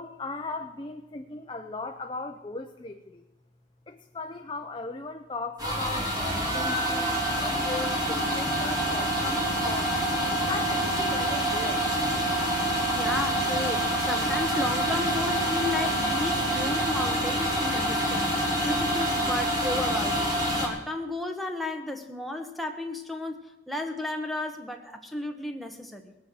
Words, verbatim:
I have been thinking a lot about goals lately. It's funny how everyone talks about long-term goals, big picture, short-term thoughts. I'm actually never there. Yeah, same. Sometimes long-term goals feel like these huge mountains in the distance, beautiful but overwhelming. Short-term goals are like the small stepping stones, less glamorous but absolutely necessary.